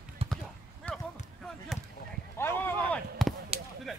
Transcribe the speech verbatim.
Ай, ай, ай, ай.